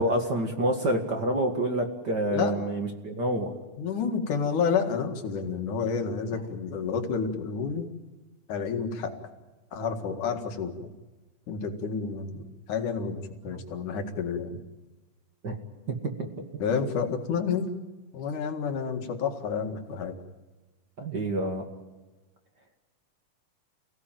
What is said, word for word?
هو اصلا مش موصل الكهرباء وبيقول لك آه، لا م- مش بينور. ممكن والله، لا انا اقصد ان إن هو ايه، انا عايزك العطله اللي تقوله لي الاقيه متحقق، اعرف اعرف اشوفه. انت بتقول لي حاجه انا ما بشوفهاش، طب انا هكتب يعني، فاهم؟ فاقنعني. وانا يا عم انا مش هتاخر عنك في حاجه. ايوه.